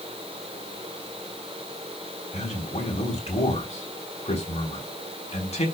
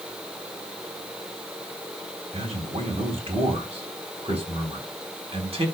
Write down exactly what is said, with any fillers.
Imagine the weight of those doors, Chris murmured, and Tink